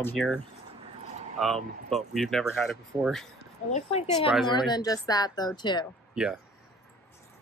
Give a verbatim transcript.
from here, um, but we've never had it before. It looks like they have more than just that though too. Yeah.